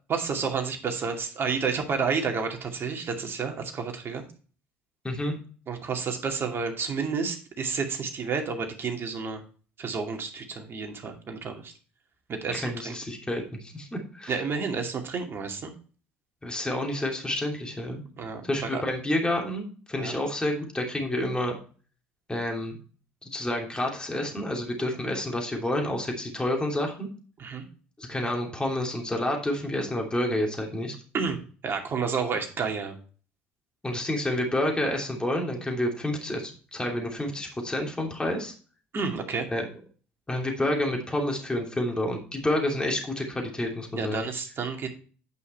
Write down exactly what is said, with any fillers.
passt das auch an sich besser als AIDA. Ich habe bei der AIDA gearbeitet tatsächlich, letztes Jahr als Kofferträger. Mhm. Und kostet das besser, weil zumindest ist jetzt nicht die Welt, aber die geben dir so eine Versorgungstüte jeden Tag, wenn du da bist. Mit Essen und Keine Trinken. Süßigkeiten. Ja, immerhin, Essen und Trinken, weißt du? Das ist ja auch nicht selbstverständlich, ja. Ja, Zum Beispiel bei, beim Biergarten finde ich ja. auch sehr gut. Da kriegen wir immer ähm, sozusagen gratis Essen. Also wir dürfen essen, was wir wollen, außer jetzt die teuren Sachen. Mhm. Also keine Ahnung, Pommes und Salat dürfen wir essen, aber Burger jetzt halt nicht. Ja, komm, das ist auch echt geil, ja. Und das Ding ist, wenn wir Burger essen wollen, dann können wir fünfzig, also zahlen wir nur fünfzig Prozent vom Preis. Okay. Äh, dann haben wir Burger mit Pommes für einen Fünfer. Und die Burger sind echt gute Qualität, muss man Ja, sagen. dann ist, dann geht